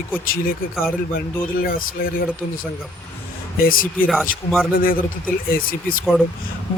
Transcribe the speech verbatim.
കൊച്ചിയിലേക്ക് കാറിൽ വൻതോതിൽ രാസലഹരി കടത്തുന്ന സംഘം എ സി പി രാജ്കുമാറിൻ്റെ നേതൃത്വത്തിൽ എ സി പി സ്ക്വാഡും